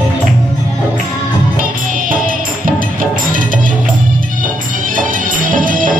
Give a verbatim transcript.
(no speech)